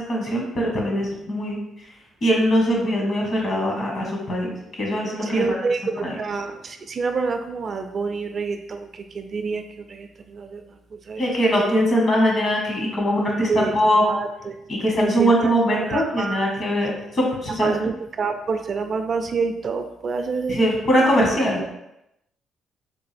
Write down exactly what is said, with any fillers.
canción, pero también es muy... Y él no se olvida, es muy aferrado a, a su país, que eso es lo que Sí, le yo te molesta digo, para él. para, si, si una persona como Bad Bunny, reggaetón, que quién diría que un reggaetón iba a ser una cosa de Que, que no piensen más allá, que, y como un artista pop, exacto, y que está en su último momento, que critica, nada que ver. Su, su, ajá, es su- criticada por ser la más vacía y todo, puede hacer ese sí, es tipo. pura comercial.